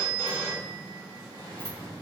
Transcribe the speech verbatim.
(no speech)